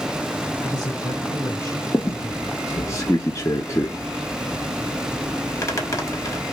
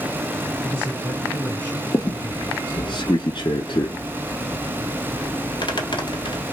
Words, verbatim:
Squeaky chair too.